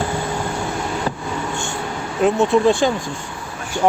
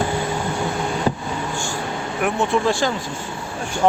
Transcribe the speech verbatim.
Ön motoru da açar mısınız? Şu